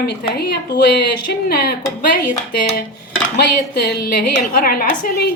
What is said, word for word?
اهيت، وشلنا كوبايه ميه اللي هي القرع العسلي